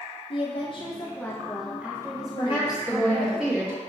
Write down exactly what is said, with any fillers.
The Adventures of Blackwell after his Perhaps the boy had feared